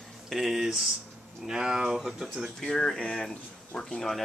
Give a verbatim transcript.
is now hooked up to the computer and working on